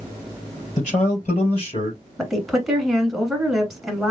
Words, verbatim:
The child put on the shirt, but they put their hands over her lips and